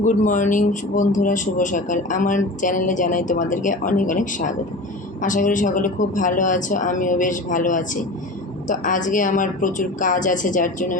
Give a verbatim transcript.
Good morning বন্ধুরা, শুভ সকাল। আমার চ্যানেলে জানাই তোমাদেরকে অনেক অনেক স্বাগত। আশা করি সকলে খুব ভালো আছো, আমিও বেশ ভালো আছি। তো আজকে আমার প্রচুর কাজ আছে, যার জন্য